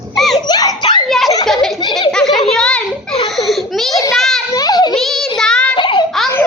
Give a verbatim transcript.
Yan dyan! Yan! Yan yun! Midat! Midat! Ang